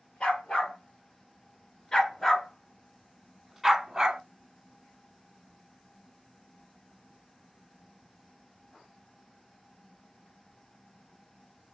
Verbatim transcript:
(no speech)